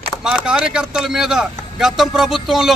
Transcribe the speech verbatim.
మా కార్యకర్తల మీద గతం ప్రభుత్వంలో